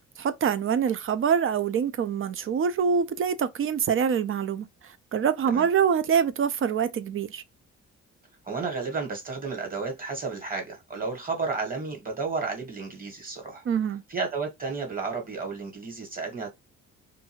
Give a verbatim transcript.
حط عنوان الخبر أو لينك منشور وبتلاقي تقييم سريع للمعلومة. جربها تمام. مرة وهتلاقي بتوفر وقت كبير. هو أنا غالبا بستخدم الأدوات حسب الحاجة، ولو الخبر عالمي بدور عليه بالإنجليزي الصراحة. مهم. في أدوات تانية بالعربي أو الإنجليزي تساعدني